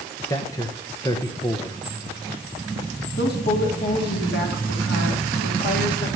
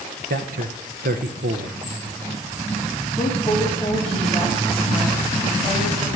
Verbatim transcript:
Chapter thirty-four.